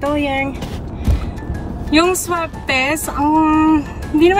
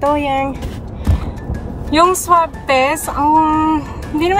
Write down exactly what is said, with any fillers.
Ito yung yung swab test. Ang um, hindi naman